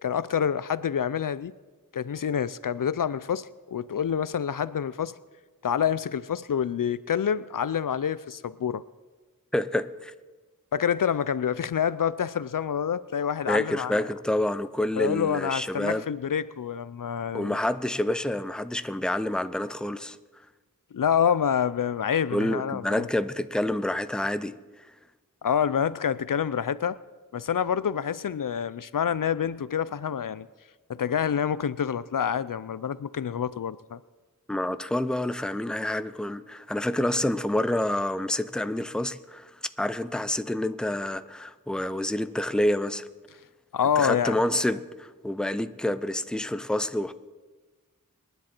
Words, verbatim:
كان اكتر حد بيعملها دي كانت ميس ايناس. كانت بتطلع من الفصل وتقول لي مثلا لحد من الفصل تعالى امسك الفصل واللي يتكلم علم عليه في السبوره. فاكر انت لما كان بيبقى في خناقات بقى بتحصل بسبب الموضوع ده، تلاقي واحد علم فاكر فاكر على طبعا، وكل فيقول له انا هستناك في الشباب. البريك ولما ومحدش يا باشا، محدش كان بيعلم على البنات خالص. لا اه ما ب- عيب ان كل احنا انا البنات كانت بتتكلم براحتها عادي. اه البنات كانت تتكلم براحتها، بس انا برضو بحس ان مش معنى ان هي بنت وكده فاحنا ما يعني نتجاهل ان هي ممكن تغلط. لا عادي، هم البنات ممكن يغلطوا برضو، فاهم. مع أطفال بقى ولا فاهمين أي حاجة. كن أنا فاكر أصلا في مرة مسكت أمين الفصل. عارف أنت، حسيت إن أنت و- وزير الداخلية مثلا. أنت اه خدت يعني منصب وبقى ليك برستيج في الفصل.